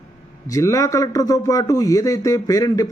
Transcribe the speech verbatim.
జిల్లా కలెక్టర్తో పాటు ఏదైతే పేరెంట్